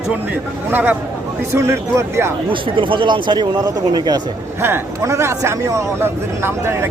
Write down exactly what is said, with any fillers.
জন্যে ওনারা পিছনের দুয়ার দিয়া মুশফিকুল ফজল আনসারী ওনারা তো ভূমিকা আছে, হ্যাঁ ওনারা আছে, আমি ওনাদের নাম জানি না।